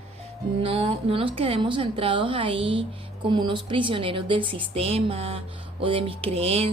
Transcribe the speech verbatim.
No, no nos quedemos centrados ahí como unos prisioneros del sistema o de mis creencias